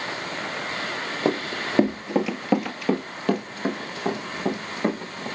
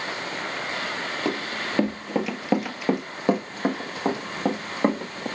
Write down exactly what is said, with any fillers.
(no speech)